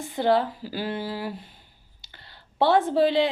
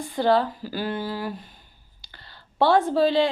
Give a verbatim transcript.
sıra bazı böyle